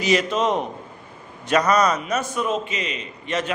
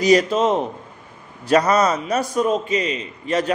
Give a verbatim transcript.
ये तो जहां नस रोके या